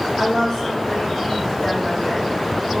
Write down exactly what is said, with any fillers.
Allah subhanahu wa ta'ala.